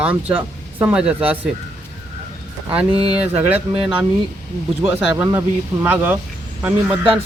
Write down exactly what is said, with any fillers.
आमच्या समाजाचा असेल. आणि सगळ्यात मेन आम्ही भुजबळ साहेबांना बी इथून मागं आम्ही मतदान